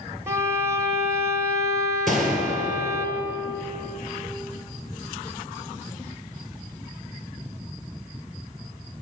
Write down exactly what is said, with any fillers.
(no speech)